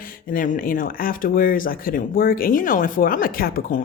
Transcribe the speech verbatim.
And then, you know, afterwards I couldn't work. And you know, and for I'm a Capricorn.